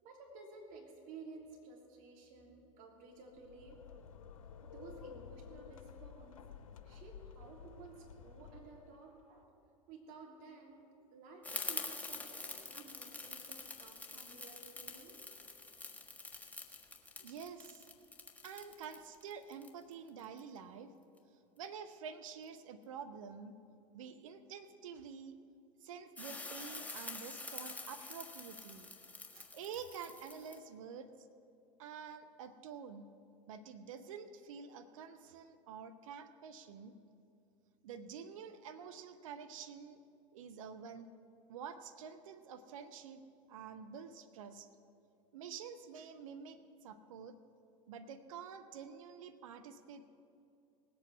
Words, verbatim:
but it doesn't experience frustration, courage, or relief. Those emotional responses shape how humans grow and adopt. Without them, life is not from reality. Yes, and consider empathy in daily life. When a friend shares a problem, we instinctively sense their pain and respond appropriately. A I can analyze words and a tone, but it doesn't feel a concern or compassion. The genuine emotional connection is a one what strengthens a friendship and builds trust. Machines may mimic support, but they can't genuinely participate